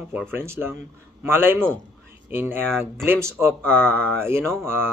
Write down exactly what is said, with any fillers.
for friends lang. Malay mo, in a glimpse of, uh, you know, uh,